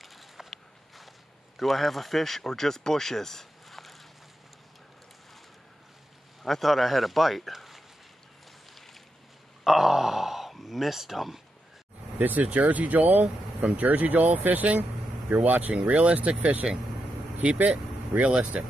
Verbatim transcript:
Do I have a fish or just bushes? I thought I had a bite. Oh, missed him. This is Jersey Joel from Jersey Joel Fishing. You're watching Realistic Fishing. Keep it realistic.